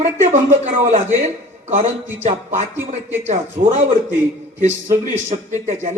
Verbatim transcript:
पातिव्रत्य भंग करावं लागेल, कारण तिच्या पातिव्रत्याच्या जोरावरती हे सगळी शक्ती त्याच्या